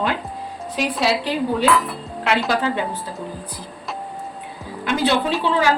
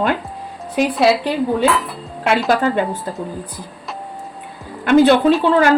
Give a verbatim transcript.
নয়, সেই স্যারকেই বলে কারি পাতার ব্যবস্থা করিয়েছি। আমি যখনই কোনো রান্না